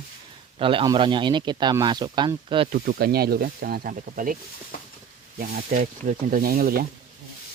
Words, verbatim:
Tali omronnya ini kita masukkan ke dudukannya lur ya, jangan sampai kebalik. Yang ada cendil-cendelnya ini lur ya.